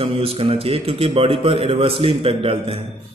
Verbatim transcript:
Use करना चाहिए क्योंकि बॉडी पर एडवर्सली इम्पैक्ट डालते हैं।